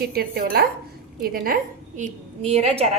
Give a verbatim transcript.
ಇಟ್ಟಿರ್ತೀವಲ್ಲ ಇದನ್ನ ಈ ನೀರ ಜರ